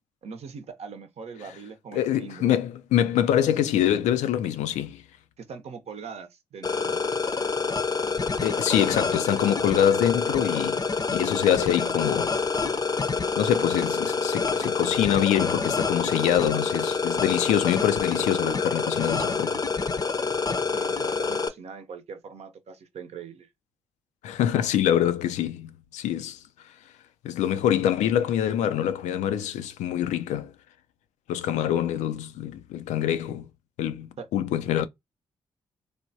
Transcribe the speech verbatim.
No sé si ta- a lo mejor el barril es como el Eh, cilindro, me, me- me parece que sí, debe, debe ser lo mismo, sí. que están como colgadas dentro. Eh, sí, exacto, están como colgadas dentro y, y eso se hace ahí como, no sé, pues es- es- se, se cocina bien porque está como sellado, no sé, es, es delicioso, a mí me parece delicioso la carne cocinada en esa forma. Sí, la carne cocinada en cualquier formato casi está increíble. Sí, la verdad que sí, sí, es, es lo mejor. Y también la comida de mar, ¿no? La comida de mar es, es muy rica. Los camarones, los- el, el cangrejo, el pulpo en general.